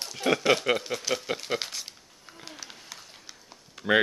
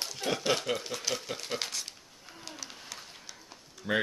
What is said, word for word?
Merry